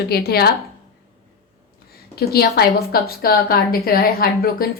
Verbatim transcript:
गए थे आप, क्योंकि यहाँ फाइव ऑफ कप्स का कार्ड दिख रहा है, हार्ट ब्रोकन